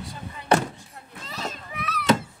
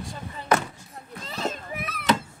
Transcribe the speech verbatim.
上看一看别的。